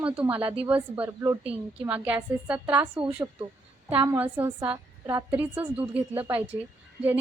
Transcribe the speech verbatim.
मग तुम्हाला दिवसभर ब्लोटिंग किंवा गॅसेसचा त्रास होऊ शकतो. त्यामुळे सहसा रात्रीचंच दूध घेतलं पाहिजे, जेणे